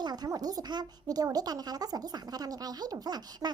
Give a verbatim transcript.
เราทั้งหมดยี่สิบห้าวิดีโอด้วยกันนะคะแล้วก็ส่วนที่สามนะคะทำอย่างไรให้หนุ่มฝรั่งมา